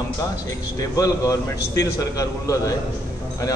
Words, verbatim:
आमकां एक stable government स्थिर सरकार उरलो जाय.